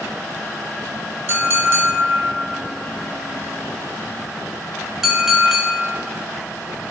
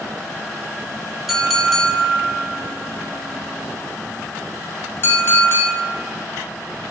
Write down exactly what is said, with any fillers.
(no speech)